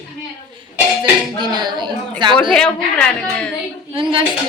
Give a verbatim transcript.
जों दिनै जागोन